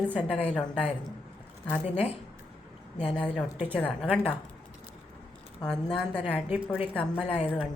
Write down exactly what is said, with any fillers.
എൻ്റെ കയ്യിലുണ്ടായിരുന്നു, അതിനെ ഞാൻ അതിലൊട്ടിച്ചതാണ്. കണ്ടോ, ഒന്നാം തരം അടിപൊളി കമ്മലായത് കണ്ടോ.